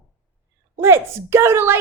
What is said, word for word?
Let's go to Lake